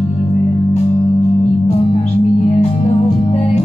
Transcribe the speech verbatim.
(no speech)